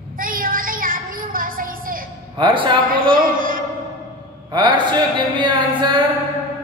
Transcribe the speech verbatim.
तो ये वाला याद नहीं हुआ सही से। हर्ष आप बोलो, हर्ष गिव मी आंसर।